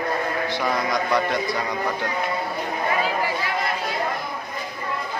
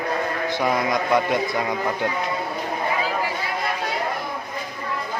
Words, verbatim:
Sangat padat, sangat padat.